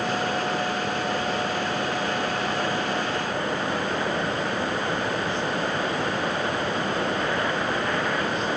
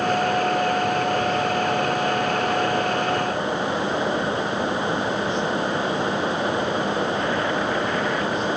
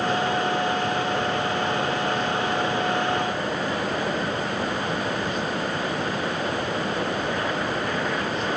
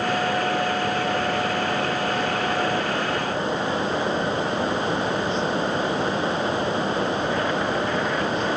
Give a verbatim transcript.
(no speech)